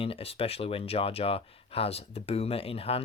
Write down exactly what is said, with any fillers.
especially when Jar Jar has the boomer in hand.